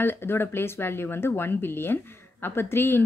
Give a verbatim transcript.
இதோட place value வந்து one billion. அப்ப three